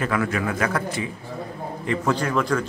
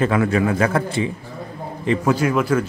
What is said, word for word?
শেখানোর জন্য দেখাচ্ছি এই পঁচিশ বছরের